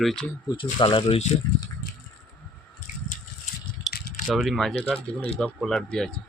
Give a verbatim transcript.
রয়েছে, প্রচুর কালার রয়েছে। সবেরই মাঝে কাঠ দেখুন, এইভাবে কলার দিয়ে আছে।